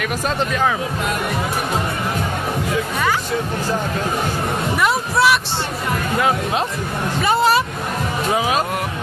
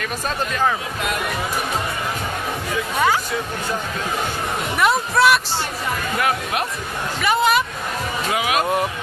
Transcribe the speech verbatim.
Wat staat op je arm? Huh? No prox! No, wat? Blow up! Blow up?